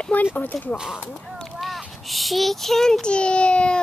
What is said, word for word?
one or the wrong. She can do